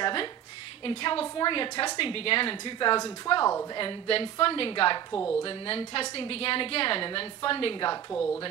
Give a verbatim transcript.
seven. In California, testing began in two thousand twelve, and then funding got pulled, and then testing began again, and then funding got pulled. And